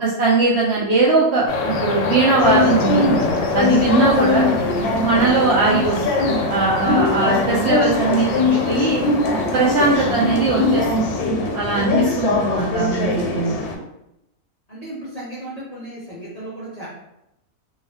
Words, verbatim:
సంగీతం గాని ఏదో ఒక వీణ వాయించి అది విన్నా కూడా మనలో ఆగిపోతుంది. ఆహ్, ఆహ్, ఆ స్ట్రెస్ లెవెల్స్ అన్నిటికి ప్రశాంతత అనేది వచ్చేస్తుంది. అలా అనిపిస్తూ ఉంటుంది. అంటే ఇప్పుడు సంగీతం అంటే కొన్ని సంగీతంలో కూడా చా